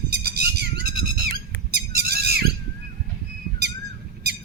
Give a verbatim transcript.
(no speech)